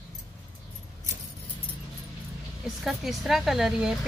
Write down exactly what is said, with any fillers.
इसका तीसरा कलर ये